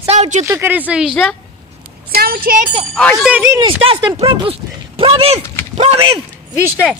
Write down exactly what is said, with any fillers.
Само, че тук не се вижда. Само, че ето... Още един нещастен пропуск! Пробив! Пробив! Вижте!